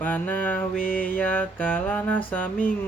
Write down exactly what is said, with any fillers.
ปานาเวยากาลานาสามิง